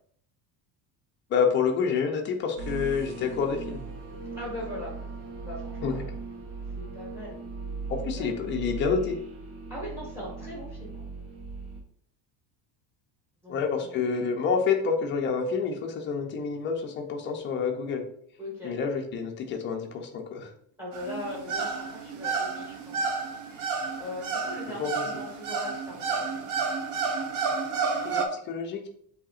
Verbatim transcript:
Bah, pour le coup, j'ai mieux noté parce que j'étais à court de films. Ah bah voilà, bah franchement, Ouais. c'est pas mal, En c'est plus, il pas est p mal. il est bien noté. Ah ouais, non, c'est un très bon film, hein. Donc Ouais, parce bon. que moi, en fait, pour que je regarde un film, il faut que ça soit noté minimum soixante pour cent sur, heu, Google. Mais OK. là, je vois qu'il est noté quatre-vingt-dix pour cent quoi. Ah bah là mais là franchement tu vas aimer, je pense. Heu, c'est quoi le Je dernier pense film aussi. dans ce genre-là qui t'a intéressé? Thriller psychologique?